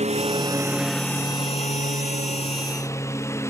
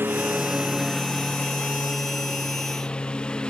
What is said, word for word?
(no speech)